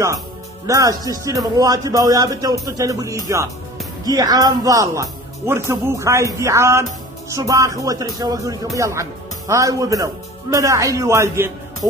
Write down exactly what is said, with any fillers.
ناس تستلم رواتبها ويابتها وتطلب الايجار. قيعان ضاله ورث ابوك هاي القيعان صباح وترشا واقول لكم يلا عمي هاي وابنوا مناعي الوالدين.